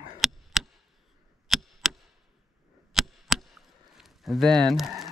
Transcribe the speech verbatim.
And then